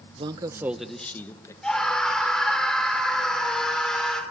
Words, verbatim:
Vanka folded the sheet of paper.